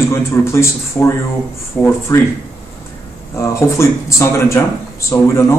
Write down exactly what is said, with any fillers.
is going to replace it for you for free. Uh, hopefully it's not going to jump, so we don't know.